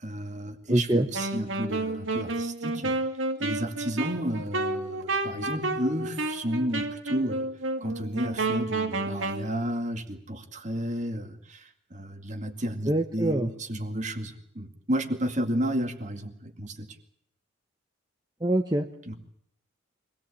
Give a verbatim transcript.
Heu et je fais OK. aussi un peu de un peu artistique et les artisans, heu, par exemple, eux f sont plutôt, heu, cantonnés à faire du mariage, des portraits, heu heu, de la D'accord. maternité, ce genre de choses. Mmh. Moi, je peux pas faire de mariage, par exemple, avec mon statut. OK. Mmh.